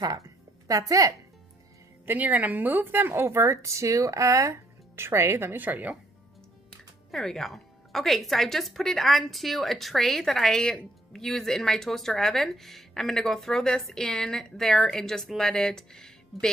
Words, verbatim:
top. That's it. Then you're going to move them over to a tray. Let me show you. There we go. Okay, so I've just put it onto a tray that I use in my toaster oven. I'm going to go throw this in there and just let it